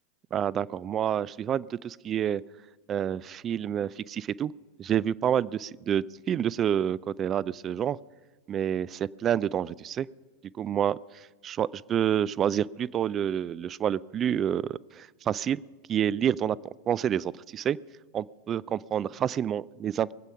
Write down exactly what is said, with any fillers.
Ah d'accord, moi je suis fan de tout ce qui est, heu, film fictif et tout. J'ai vu pas mal de si de films de ce côté-là, de ce genre, mais c'est plein de dangers, tu sais? Du coup, moi, choi je peux choisir plutôt le le choix le plus, heu, facile, qui est lire dans la pen pensée des autres, tu sais? On peut comprendre facilement les imp